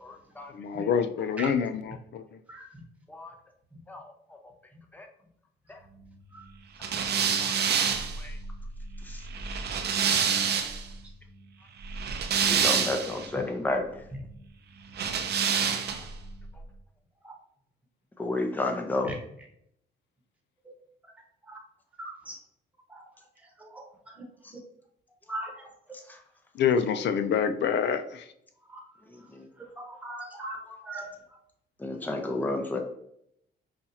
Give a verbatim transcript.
Come on, Russ better win that motherfucker. That's no setting back. But where you trying to go? Yeah, it's gonna send him back bad. And the tanker runs right.